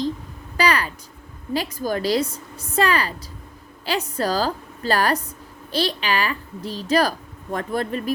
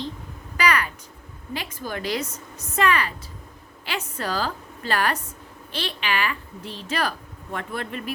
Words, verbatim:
bad. Next word is sad. S plus A A D D. What word will be